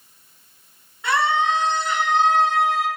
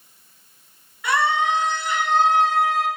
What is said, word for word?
(no speech)